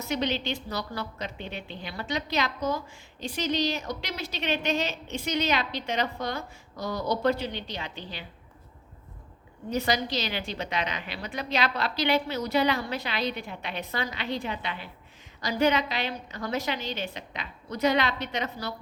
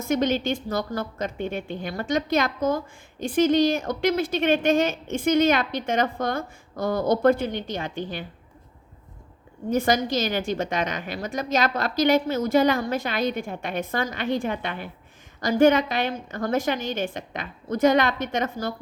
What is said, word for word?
Possibilities knock knock करती रहती है, मतलब कि आपको इसीलिए ऑप्टिमिस्टिक रहते हैं, इसीलिए आपकी तरफ अपॉर्चुनिटी आती है। ये सन की एनर्जी बता रहा है, मतलब कि आप आपकी लाइफ में उजाला हमेशा आ ही जाता है, सन आ ही जाता है, अंधेरा कायम हमेशा नहीं रह सकता, उजाला आपकी तरफ नॉक